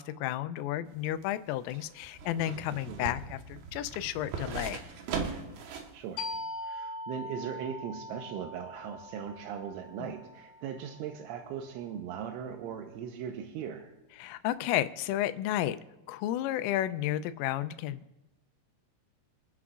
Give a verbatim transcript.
the ground or nearby buildings, and then coming back after just a short delay. Sure. Then is there anything special about how sound travels at night that just makes echoes seem louder or easier to hear? Okay, so at night, cooler air near the ground can